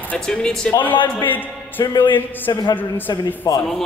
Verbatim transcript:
Uh, two million seven hundred. Online bid two million seven hundred seventy-five.